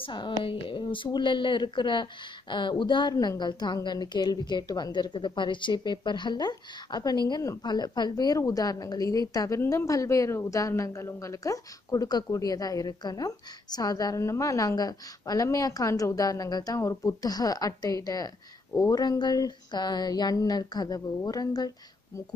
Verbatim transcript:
சூழலில் இருக்கிற உதாரணங்கள் தாங்கன்னு கேள்வி கேட்டு வந்திருக்குது பரீட்சை பேப்பர்களில். அப்போ நீங்கள் பல பல்வேறு உதாரணங்கள், இதை தவிர்த்தும் பல்வேறு உதாரணங்கள் உங்களுக்கு கொடுக்கக்கூடியதாக இருக்கணும். சாதாரணமாக நாங்கள் வளமையாக காண்ற உதாரணங்கள் தான் ஒரு புத்தக அட்டையிட ஓரங்கள், எண்ணல் கதவு ஓரங்கள்,